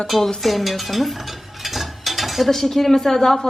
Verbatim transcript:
kakaolu sevmiyorsanız. Ya da şekeri mesela daha fazla